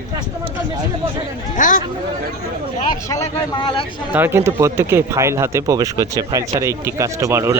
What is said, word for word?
তারা কিন্তু প্রত্যেকেই ফাইল হাতে প্রবেশ করছে, ফাইল ছাড়া একটি কাস্টমারও